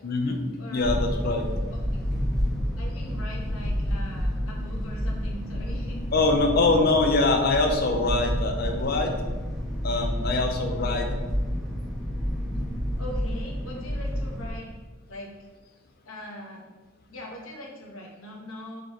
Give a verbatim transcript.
Hmm. Yeah, that's Or right. okay, I think write like uh, a book or something. Sorry. Oh no! Oh no! Yeah, I also write. uh, I write. Um, I also write. Okay, what do you like to write? Like, uh, yeah, what do you like to write? No, no.